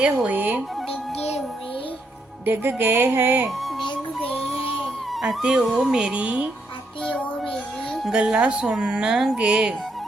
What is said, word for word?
ਹੋਏ ਡਿੱਗੇ ਹੋਏ ਡਿੱਗ ਗਏ ਹੈ ਡਿੱਗ ਗਏ ਹੈ ਅਤੇ ਉਹ ਮੇਰੀ ਅਤੇ ਉਹ ਮੇਰੀ ਗੱਲਾਂ ਸੁਣਨਗੇ।